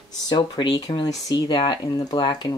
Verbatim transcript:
So pretty. You can really see that in the black and